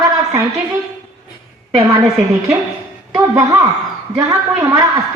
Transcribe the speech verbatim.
अगर आप साइंटिफिक पैमाने से देखें तो वहाँ जहाँ कोई हमारा